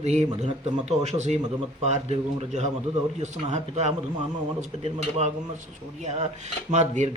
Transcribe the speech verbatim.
मधुनक्तमतोषसी मधुमत्पार्थिवं रजः मधुदौर्यस्नः पिता मधुमानो वनस्पतिर्मधुभागं सूर्यः माद्दीर्घ